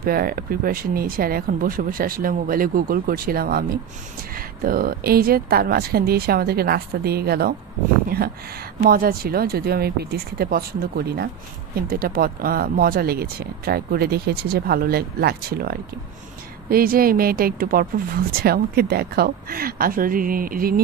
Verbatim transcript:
Preparation নিয়েছি আর এখন বসে বসে আসলে মোবাইলে গুগল করছিলাম আমি। তো এই যে তার মাঝখান দিয়ে এসে আমাদেরকে নাস্তা দিয়ে গেল, মজা ছিল। যদিও আমি পেটিস খেতে পছন্দ করি না, কিন্তু এটা মজা লেগেছে, ট্রাই করে দেখেছি যে ভালো লাগছিল আর কি। এই যে এই মেয়েটা একটু পরপর বলছে আমাকে দেখাও, আসলে রিনি